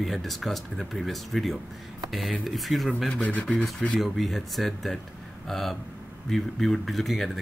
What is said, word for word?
we had discussed in the previous video. And if you remember, in the previous video we had said that uh, we, we would be looking at an